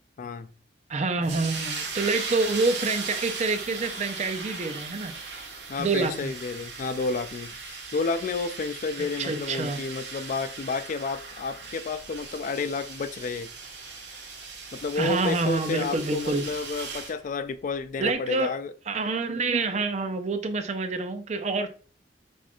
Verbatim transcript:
हाँ। हाँ हाँ। तो लाइक तो वो फ्रेंचाइज एक तरीके से फ्रेंचाइजी दे रहे हैं ना। हाँ दो लाख फ्रेंचाइज दे रहे हैं, हाँ दो लाख में दो लाख में वो फ्रेंचाइज दे रहे हैं। अच्छा मतलब अच्छा। उनकी मतलब बाकी बाकी आप आपके पास तो मतलब अढ़ाई लाख बच रहे हैं। मतलब वो हाँ हाँ पैसों हाँ, से बिल्कुल आपको बिल्कुल। मतलब पचास हजार डिपॉजिट देना लाइक पड़ेगा अगर- हाँ नहीं हाँ हाँ वो तो मैं समझ रहा हूँ कि और